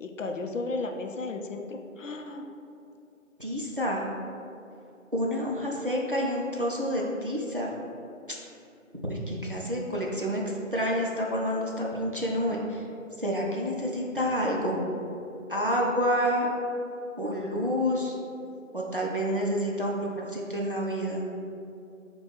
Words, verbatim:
y cayó sobre la mesa del centro. Tiza, una hoja seca y un trozo de tiza. Uy, ¿qué clase de colección extraña está formando esta pinche nube? ¿Será que necesita algo? ¿Agua? ¿O luz? ¿O tal vez necesita un propósito en la vida?